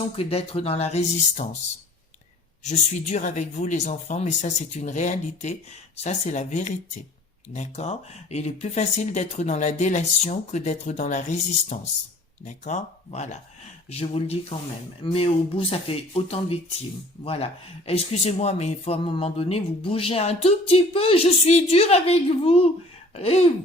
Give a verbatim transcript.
que d'être dans la résistance. Je suis dur avec vous les enfants, mais ça c'est une réalité, ça c'est la vérité. D'accord? Il est plus facile d'être dans la délation que d'être dans la résistance. D'accord? Voilà. Je vous le dis quand même. Mais au bout, ça fait autant de victimes. Voilà. Excusez-moi, mais il faut à un moment donné, vous bougez un tout petit peu. Je suis dur avec vous. Et